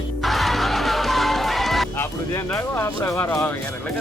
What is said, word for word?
આપણું ધ્યાન રાખો, આપણે વારો આવે ક્યારેક.